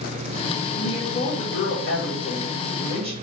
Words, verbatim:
He told the girl everything.